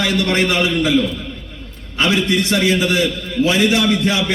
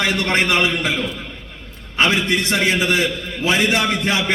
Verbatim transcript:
എന്ന് പറയുന്ന ആളുകളുണ്ടല്ലോ, അവർ തിരിച്ചറിയേണ്ടത് വനിതാ വിദ്യാഭ്യാസം